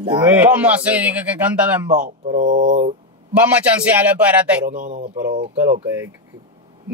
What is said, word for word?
¿Cómo así que, que canta dembow? Pero... Vamos a chancearle, espérate. Pero no, no, pero ¿qué es lo que es?